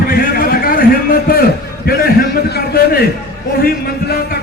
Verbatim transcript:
ਹਿੰਮਤ ਕਰ ਹਿੰਮਤ ਜਿਹੜੇ ਹਿੰਮਤ ਕਰਦੇ ਨੇ ਉਹੀ ਮੰਜ਼ਿਲਾਂ ਤੱਕ